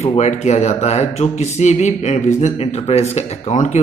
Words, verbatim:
provide किया जाता है जो किसी भी बिजनेस इंटरप्राइज के अकाउंट के